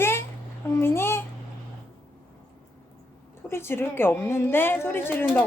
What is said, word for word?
흥민이 소리 지를 게 없는데 소리 지른다고